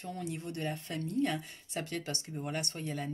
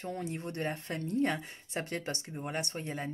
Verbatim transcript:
au niveau de la famille. Ça peut être parce que ben voilà, soit il y a la